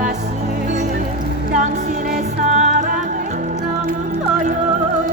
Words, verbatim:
당신의 사랑은 너무 커요.